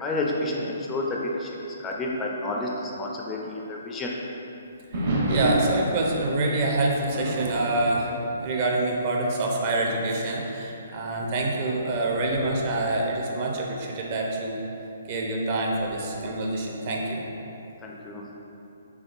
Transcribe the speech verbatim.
Higher education ensures that leadership is guided by knowledge, responsibility, and the vision. Yeah, so it was really a helpful session uh, regarding the importance of higher education. And thank you uh, really much. Uh, it is much appreciated that you gave your time for this conversation. Thank you. Thank you.